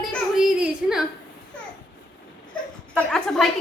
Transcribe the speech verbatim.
পুড়িয়ে দিয়েছে না। আচ্ছা ভাই